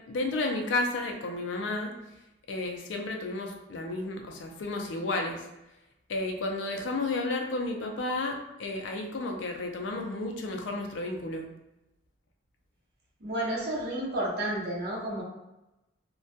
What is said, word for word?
Dentro de mi casa, con mi mamá, eh, siempre tuvimos la misma, o sea, fuimos iguales. Eh, y cuando dejamos de hablar con mi papá, eh, ahí como que retomamos mucho mejor nuestro vínculo. Bueno, eso es re importante, ¿no? Como